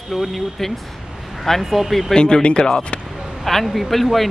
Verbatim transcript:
explore new things, and for people including craft and people who are